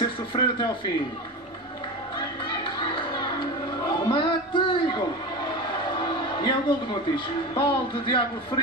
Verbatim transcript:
Sofrer até ao fim. Remate e gol. E é o gol do Montijo. Balde de água fria.